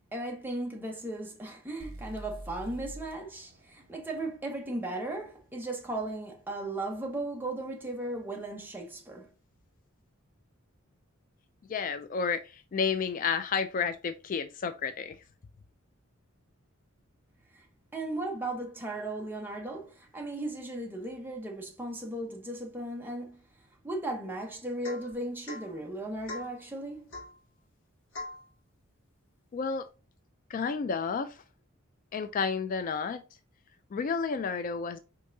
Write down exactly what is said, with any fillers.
And I think this is kind of a fun mismatch. Makes every, everything better. It's just calling a lovable golden retriever William Shakespeare. Yes, or naming a hyperactive kid Socrates. And what about the turtle Leonardo? I mean, he's usually the leader, the responsible, the disciplined, and would that match the real Da Vinci, the real Leonardo actually? Well, kind of, and kinda not. Real Leonardo was